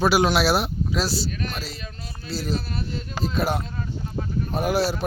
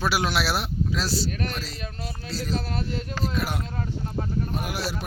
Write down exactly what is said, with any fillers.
hospital ఉన్నాయి కదా friends, మరి వీరు ఇక్కడ వలలో ఏర్పడి